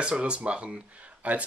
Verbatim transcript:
Besseres machen als